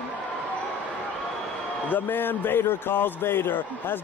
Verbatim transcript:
The man Vader calls Vader has